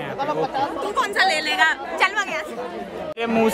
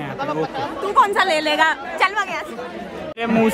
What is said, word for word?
तू कौन सा ले लेगा? चल वहाँ गया।